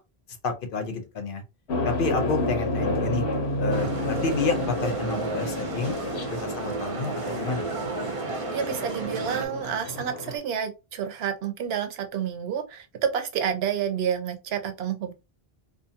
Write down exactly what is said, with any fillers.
stuck gitu aja gitu kan ya. Tapi aku pengen tanya juga nih, eee, berarti dia bakal emang udah sering curhat sama kamu atau gimana? Dia bisa dibilang, eee, sangat sering ya curhat, mungkin dalam satu minggu itu pasti ada ya dia ngechat atau menghub